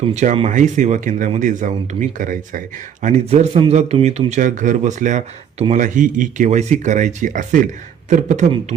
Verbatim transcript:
तुमच्या महाई सेवा केंद्रामध्ये जाऊन तुम्ही करायचं आहे. आणि जर समजा तुम्ही तुमच्या घर बसल्या तुम्हाला ही ई के वाय सी करायची असेल तर प्रथम